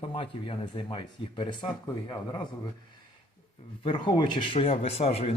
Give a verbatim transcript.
томатів, я не займаюся їх пересадкою, я одразу, враховуючи, що я висаджую